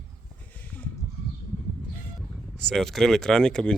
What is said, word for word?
Все, відкрили краник, аби